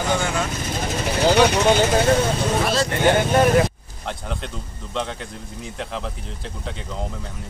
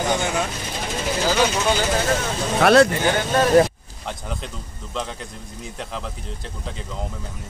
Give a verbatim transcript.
आज हल्के दुब्बा का ज़मीनी इंतखाबात की जो चकुंटा के गाँव में हमने